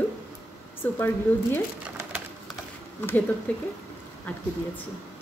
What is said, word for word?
Super glue দিয়ে ভেতর থেকে আটকে দিয়েছি।